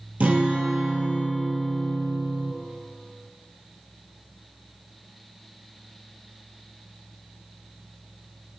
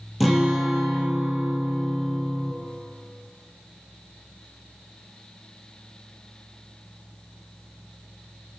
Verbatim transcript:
(no speech)